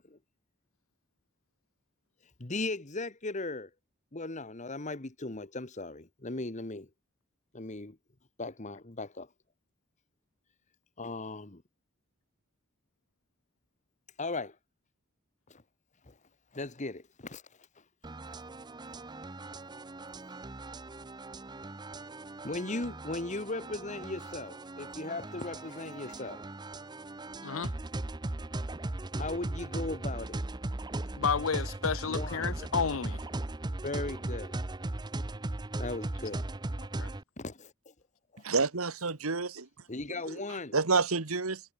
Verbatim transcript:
The executor. Well, no, no, that might be too much. I'm sorry. Let me, let me, let me back my back up. Um. All right. Let's get it. When you when you represent yourself, if you have to represent yourself, uh-huh. how would you go about it? By way of special appearance only. Very good. That was good. That's not so, Juris. You got one. That's not so, Juris.